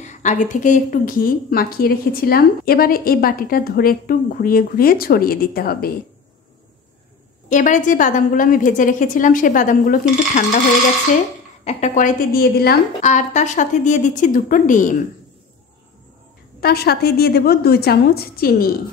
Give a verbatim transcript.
আগে থেকে একটু ঘি মাখিয়ে রেখেছিলাম। এবারে এই বাটিটা ধরে একটু ঘুরিয়ে ঘুরিয়ে ছড়িয়ে দিতে হবে। এবারে যে বাদামগুলো আমি ভেজে রেখেছিলাম সেই বাদামগুলো কিন্তু ঠান্ডা হয়ে গেছে। একটা কড়াইতে দিয়ে দিলাম আর তার সাথে দিয়ে দিচ্ছি দুটো ডিম, তার সাথে দিয়ে দেব দুই চামচ চিনি।